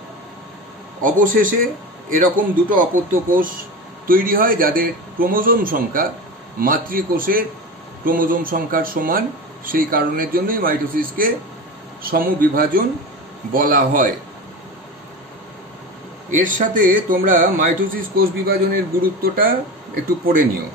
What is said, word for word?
অবশেষে এরকম দুটো অপত্য কোষ তৈরি হয় যাদের ক্রোমোজোম সংখ্যা মাতৃকোষের ক্রোমোজোম সংখ্যার সমান। সেই কারণের জন্যই মাইটোসিসকে সমবিভাজন বলা হয়। এর সাথে তোমরা মাইটোসিস কোষ বিভাজনের গুরুত্বটা একটু পড়ে নিও।